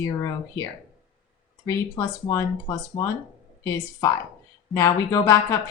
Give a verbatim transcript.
zero here. three plus one plus one is five. Now we go back up